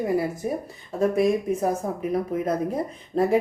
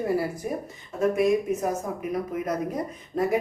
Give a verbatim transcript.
நினச்சி அதை பேய் பிசாசம் அப்படிலாம் போயிடாதீங்க. நெகட்டிவ்